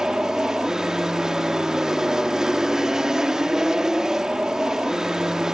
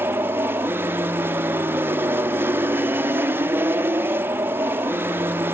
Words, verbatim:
(no speech)